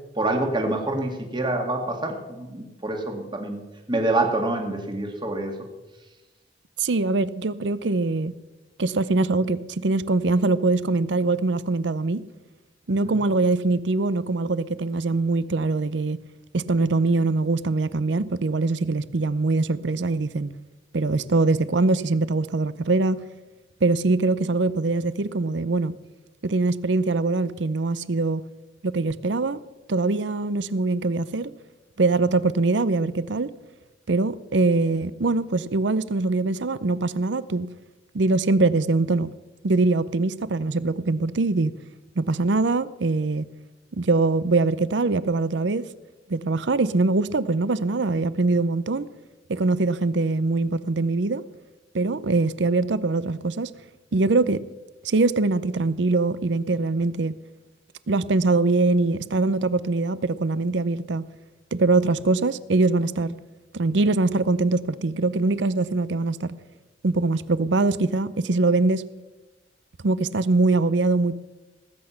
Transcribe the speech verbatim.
por algo que a lo mejor ni siquiera va a pasar. Por eso también me debato, ¿no? En decidir sobre eso. Sí, a ver, yo creo que, que esto al final es algo que si tienes confianza lo puedes comentar, igual que me lo has comentado a mí. No como algo ya definitivo, no como algo de que tengas ya muy claro de que esto no es lo mío, no me gusta, me voy a cambiar, porque igual eso sí que les pilla muy de sorpresa y dicen, pero esto ¿desde cuándo? Si siempre te ha gustado la carrera. Pero sí que creo que es algo que podrías decir como de, bueno, he tenido una experiencia laboral que no ha sido lo que yo esperaba, todavía no sé muy bien qué voy a hacer, voy a darle otra oportunidad, voy a ver qué tal, pero eh, bueno, pues igual esto no es lo que yo pensaba, no pasa nada, tú dilo siempre desde un tono, yo diría optimista, para que no se preocupen por ti, y di, no pasa nada, eh, yo voy a ver qué tal, voy a probar otra vez, voy a trabajar y si no me gusta, pues no pasa nada, he aprendido un montón, he conocido gente muy importante en mi vida, pero eh, estoy abierto a probar otras cosas y yo creo que si ellos te ven a ti tranquilo y ven que realmente lo has pensado bien y estás dando otra oportunidad, pero con la mente abierta de probar otras cosas, ellos van a estar tranquilos, van a estar contentos por ti. Creo que la única situación en la que van a estar un poco más preocupados quizá es si se lo vendes como que estás muy agobiado, muy